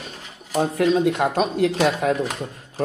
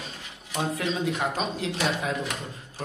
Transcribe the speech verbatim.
और फिर मैं दिखाता हूँ ये कैसा है दोस्तों।